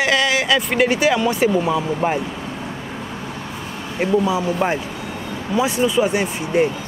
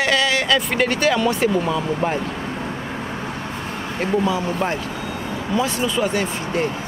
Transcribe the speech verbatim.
infidélité à moi c'est bon à mobile. Et bon à mobile. Moi si nous sommes infidèles.